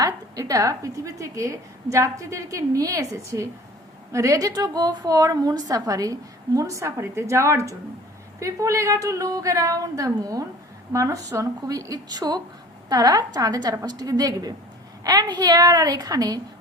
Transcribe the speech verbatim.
এটা পৃথিবী থেকে যাত্রীদেরকে নিয়ে এসেছে ready to go for moon safari, moon সাফারিতে যাওয়ার জন্য। পিপল এগার to look around the moon, মানুষজন খুবই ইচ্ছুক তারা চাঁদের চারপাশটিকে দেখবে। অ্যান্ড হেয়ার, আর এখানে